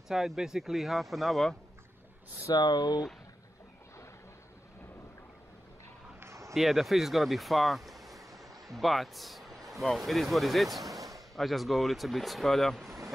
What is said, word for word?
Outside basically half an hour, so yeah, the fish is gonna be far, but well, it is what is it. I just go a little bit further